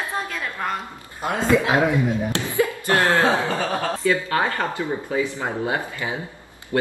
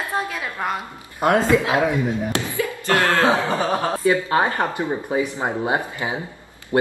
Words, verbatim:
Let's all get it wrong. Honestly, I don't even know. Dude. If I have to replace my left hand